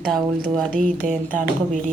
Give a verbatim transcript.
ಉಳ್ದು ಅದು ಇದೆ ಅಂತ ಅನ್ಕೋಬೇಡಿ.